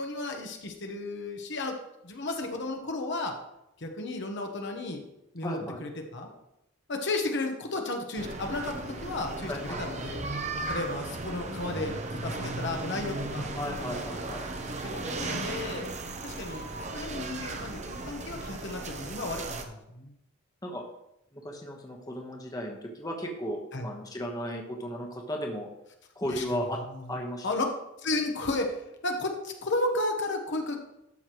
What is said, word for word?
には意識してるし、あの自分まさに子供の頃は逆にいろんな大人に見守ってくれてた、はいはい、注意してくれることはちゃんと注意して、危なかった時は注意してくれたので、例えばそこの川で出させたらライオンとか、はいはいはい、確かに関係は気になってる時は悪かった。なんか昔のその子供時代の時は結構、はい、あの知らない大人の方でも交流は あ, ありました。あら普通に声なんかこっち子供側から声か